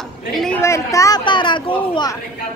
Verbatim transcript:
Libertad para Cuba.